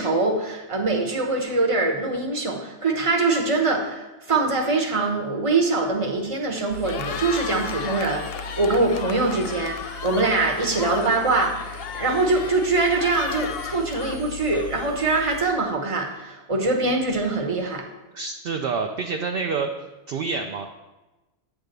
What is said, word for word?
头，呃，美剧会去有点怒英雄，可是他就是真的放在非常微小的每一天的生活里面，就是讲普通人，我跟我朋友之间，我们俩一起聊的八卦，然后就就居然就这样就凑成了一部剧，然后居然还这么好看，我觉得编剧真的很厉害。是的，并且在那个主演嘛，